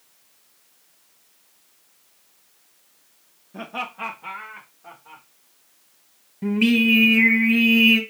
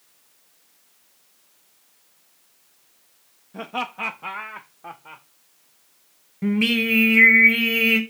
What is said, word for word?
Me.